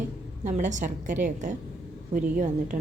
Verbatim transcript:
നമ്മുടെ ശർക്കരയൊക്കെ ഉരുകി വന്നിട്ടുണ്ട്.